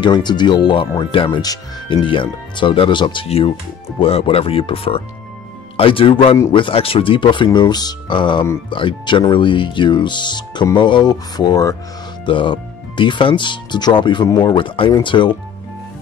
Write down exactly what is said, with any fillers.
going to deal a lot more damage in the end. So that is up to you, whatever you prefer. I do run with extra debuffing moves. Um, I generally use Kommo-o for the defense to drop even more with Iron Tail.